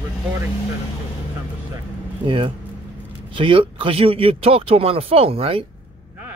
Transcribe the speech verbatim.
Recording set until September second. Yeah. So you, because you, you talked to him on the phone, right?